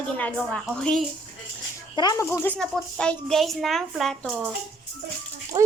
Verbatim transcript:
ginagawa ko. Tara, magugas na po tayo guys ng plato. Uy,